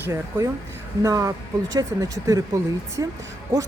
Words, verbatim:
Жеркою на, получається, на чотири полиці.